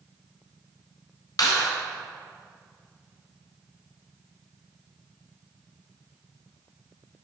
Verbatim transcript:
(no speech)